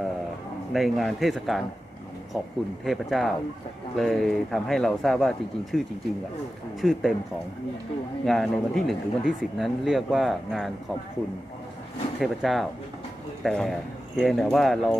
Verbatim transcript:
ในงานเทศกาลขอบคุณเทพเจ้าเลยทำให้เราทราบว่าจริงๆชื่อจริงๆอ่ะชื่อเต็มของงานในวันที่หนึ่งถึงวันที่สิบนั้นเรียกว่างานขอบคุณเทพเจ้าแต่เพียงแต่ว่าเรา